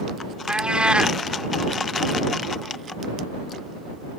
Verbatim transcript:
(no speech)